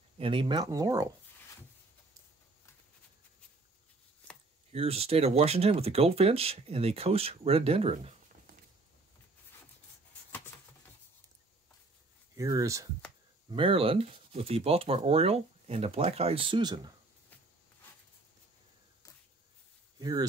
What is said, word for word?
any mountain laurel. Here's the state of Washington with the goldfinch and the coast rhododendron. Here is Maryland with the Baltimore Oriole and the black-eyed Susan. Here is